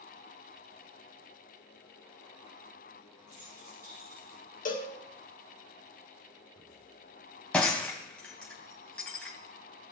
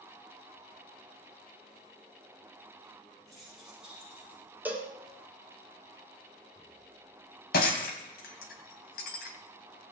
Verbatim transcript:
(no speech)